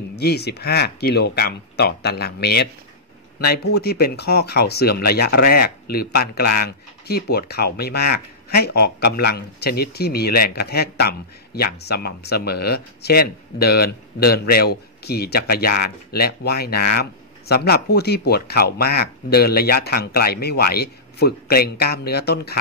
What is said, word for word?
ยี่สิบห้ากิโลกรัมต่อตารางเมตรในผู้ที่เป็นข้อเข่าเสื่อมระยะแรกหรือปานกลางที่ปวดเข่าไม่มากให้ออกกำลังชนิดที่มีแรงกระแทกต่ำอย่างสม่ำเสมอเช่นเดินเดินเร็วขี่จักรยานและว่ายน้ำสำหรับผู้ที่ปวดเข่ามากเดินระยะทางไกลไม่ไหวฝึกเกร็งกล้ามเนื้อต้นขา